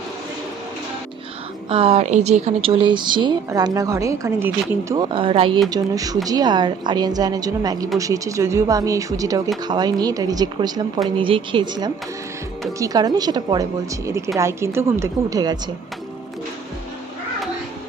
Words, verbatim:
আর এই যে এখানে চলে এসেছি রান্নাঘরে। এখানে দিদি কিন্তু রাইয়ের জন্য সুজি আর আরিয়ান জায়ানের জন্য ম্যাগি বসিয়েছে। যদিও বা আমি এই সুজিটা ওকে খাওয়াইনি, এটা রিজেক্ট করেছিলাম, পরে নিজেই খেয়েছিলাম। তো কী কারণে সেটা পরে বলছি। এদিকে রাই কিন্তু ঘুম থেকে উঠে গেছে।